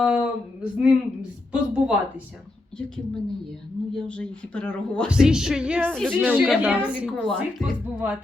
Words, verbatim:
з ним позбуватися? Які в мене є? Ну я вже їх і перерахувала. Всі, що є, всі, що є, всі позбувати.